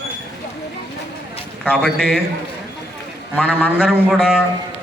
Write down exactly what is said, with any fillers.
కాబట్టి మనమందరం కూడా